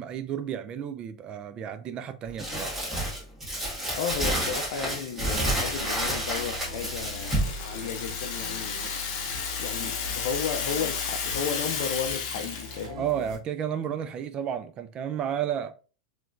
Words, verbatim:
اي دور بيعمله بيبقى بيعدي الناحية التانية بصراحة. اه هو بصراحة يعني الواحد إن هو يطور حاجة عالية جدا يعني يعني هو هو الح- هو نمبر وان الحقيقي، فاهم؟ اه يعني كده كده نمبر وان الحقيقي طبعا، وكان كمان معاه